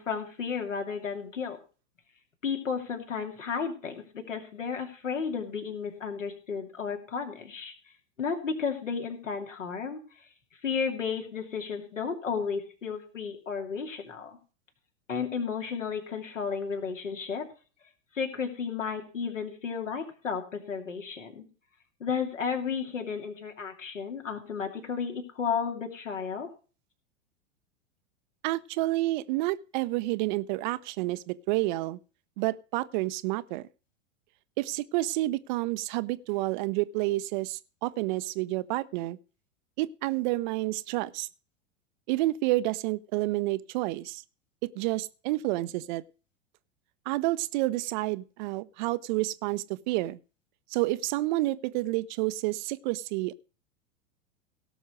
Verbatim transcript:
from fear rather than guilt. People sometimes hide things because they're afraid of being misunderstood or punished, not because they intend harm. Fear based decisions don't always feel free or rational. And emotionally controlling relationships, secrecy might even feel like self preservation. Does every hidden interaction automatically equal betrayal? Actually, not every hidden interaction is betrayal, but patterns matter. If secrecy becomes habitual and replaces openness with your partner, it undermines trust. Even fear doesn't eliminate choice, it just influences it. Adults still decide uh, how to respond to fear. So if someone repeatedly chooses secrecy